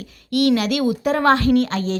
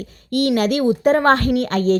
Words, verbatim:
ఈ నది ఉత్తరవాహిని అయ్యే